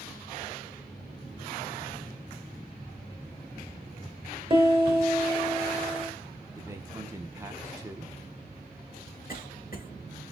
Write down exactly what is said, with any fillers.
They hunt in packs too.